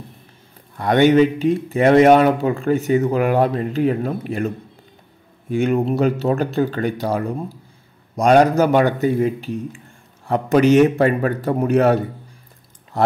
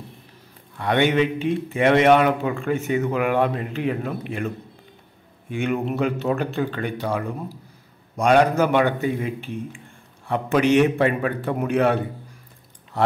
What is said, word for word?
அதை வெட்டி தேவையான பொருட்களை செய்து கொள்ளலாம் என்று எண்ணம் எழும். இதில் உங்கள் தோட்டத்தில் கிடைத்தாலும் வளர்ந்த மரத்தை வெட்டி அப்படியே பயன்படுத்த முடியாது.